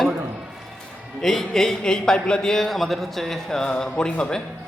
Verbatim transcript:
এই এই এই পাইপগুলো দিয়ে আমাদের হচ্ছে বোরিং হবে।